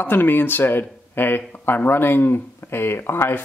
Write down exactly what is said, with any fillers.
Nothing to me and said, hey, I'm running a i